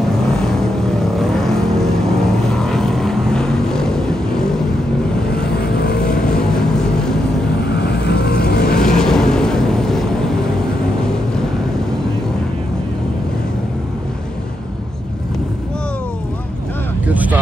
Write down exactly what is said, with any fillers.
Good stuff.